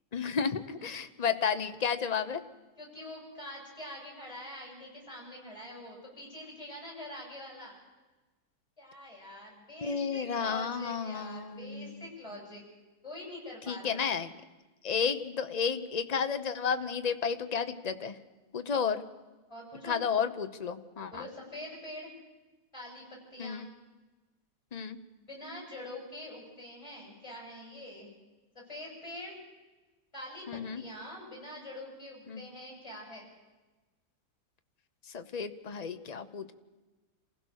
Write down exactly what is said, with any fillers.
बता नहीं क्या जवाब है। क्योंकि वो कांच के आगे खड़ा है, आईने के सामने खड़ा है, वो तो पीछे ही दिखेगा ना घर आगे वाला। क्या यार, हे बेसिक लॉजिक यार, राम। Basic logic. कोई नहीं कर पा ठीक है रहा। ना। एक तो एक एक आधा जवाब नहीं दे पाई तो क्या दिक्कत है। पूछो और। और एक पूछो। आधा और पूछ लो बोलो, हाँ। सफेद पेड़, काली पत्तियां, हम्म। हम्म। बिना जड़ों के उगते हैं, क्या है ये? सफेद पेड़, काली हम्म। पत्तियां, बिना जड़ों के हम्म। उगते हैं, क्या है? सफेद भाई क्या पूछ।